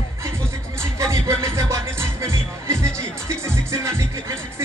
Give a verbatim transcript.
six oh six machine caliber, Mister Badness is me. It's the G, sixty-six in the clip,